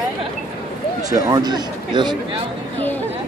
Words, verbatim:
You said oranges? Yes. Yeah.